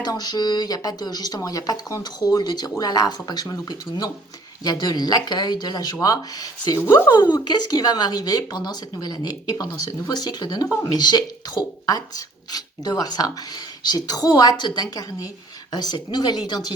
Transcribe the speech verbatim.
d'enjeu, il n'y a pas de, justement, il n'y a pas de contrôle, de dire « Oh là là, il ne faut pas que je me loupe et tout ». Non, il y a de l'accueil, de la joie. C'est « Wouh, qu'est-ce qui va m'arriver pendant cette nouvelle année et pendant ce nouveau cycle de novembre ?» Mais j'ai trop hâte de voir ça. J'ai trop hâte d'incarner euh, cette nouvelle identité.